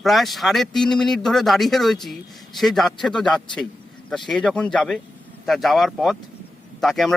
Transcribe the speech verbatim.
প্রায় সাড়ে তিন মিনিট ধরে দাঁড়িয়ে রয়েছি, সে যাচ্ছে তো যাচ্ছেই। তা সে যখন যাবে, তার যাওয়ার পথ তাকে আমরা